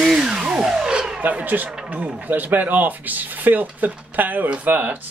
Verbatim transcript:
Ooh, that would just, ooh, that's about half. You can feel the power of that.